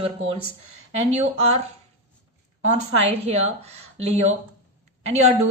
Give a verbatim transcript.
your goals, and you are on fire here, Leo, and you are doing